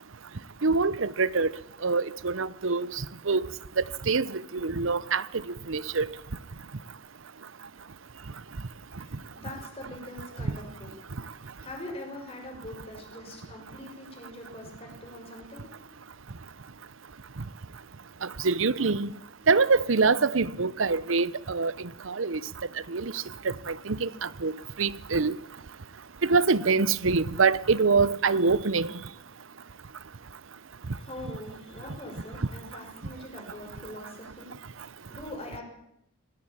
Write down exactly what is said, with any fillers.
You won't regret it. Uh, it's one of those books that stays with you long after you finish it. That's the biggest kind of book. Have you ever had a book that just completely changed your perspective on something? Absolutely. There was a philosophy book I read uh, in college that really shifted my thinking about free will. It was a dense read, but it was eye opening. Oh, what was it? I'm fascinated about philosophy. Though I